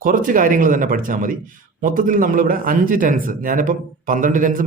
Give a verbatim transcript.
കുറച്ച് കാര്യങ്ങൾ തന്നെ പഠിച്ചാൽ മതി. മൊത്തത്തിൽ നമ്മളിവിടെ അഞ്ച് ടെൻസ്, ഞാനിപ്പം പന്ത്രണ്ട് ടെൻസും